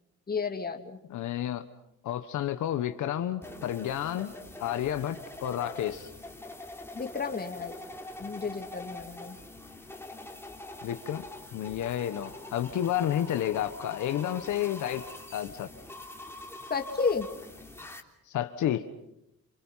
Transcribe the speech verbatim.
ये रही याद। ऑप्शन लिखो, विक्रम, प्रज्ञान, आर्यभट्ट और राकेश। विक्रम है, मुझे जितना मालूम है विक्रम। ये लो, अब की बार नहीं चलेगा आपका, एकदम से राइट आंसर। सच्ची? सच्ची।